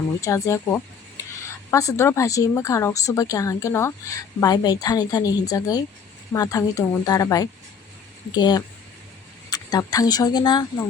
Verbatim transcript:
mui chajako pasodoro phasi mokhangrok subai kaham keno bai bai thani thani hinjagui ma thangui tongo dara bai hingke tak thang soi gana.